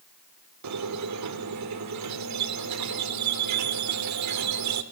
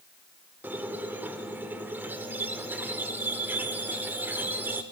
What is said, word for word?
(no speech)